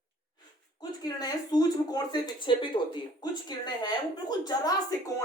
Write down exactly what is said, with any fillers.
कुछ किरणें सूक्ष्म कोण से विक्षेपित होती है, कुछ किरणें हैं वो बिल्कुल जरा से कोण